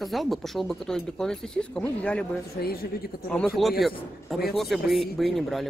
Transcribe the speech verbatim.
сказал бы, пошел бы готовить бекон и сосиску, мы взяли бы. Слушай, есть же люди, которые а мы хлопья, а мы хлопья бы, бы и не брали.